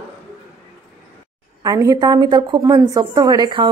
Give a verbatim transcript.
आणि हे तर आम्ही तर खूप मनसोक्त वडे खाऊ